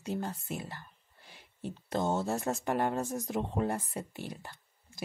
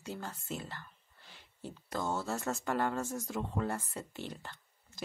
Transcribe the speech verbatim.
última sílaba. Y todas las palabras esdrújulas se tildan.